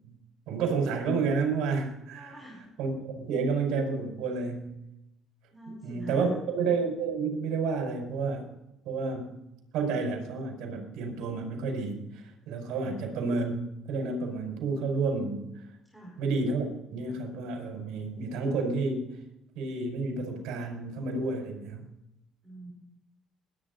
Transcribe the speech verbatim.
ผมก็สงสารเขาเหมือนกันนะเมื่อวานค่ะคงเสียกำลังใจพอสมควรเลยนั่นอืมแต่ว่าผมสิคะก็ไม่ได้ไม่ไม่ได้ว่าอะไรเพราะว่าเพราะว่าเข้าใจแหละเขาอาจจะแบบเตรียมตัวมาไม่ค่อยดีแล้วเขาอาจจะประเมินก็เรียกนะประเมินผู้เข้าร่วมค่ะไม่ดีเท่าไหร่เนี่ยครับว่าเออมีมีทั้งคนที่ที่ไม่มีประสบการณ์เข้ามาด้วยอะไรอย่างเงี้ยครับอืม